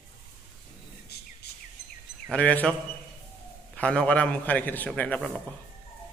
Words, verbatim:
আৰু এয়া চাওক ধানৰ কৰা মুখা দেখি দিছোঁ ফ্ৰেণ্ড আপোনালোকক